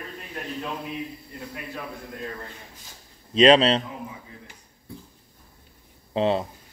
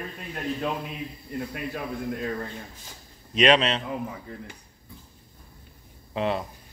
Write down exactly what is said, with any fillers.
Everything that you don't need in a paint job is in the air right now. Yeah, man. Oh my goodness. Uh,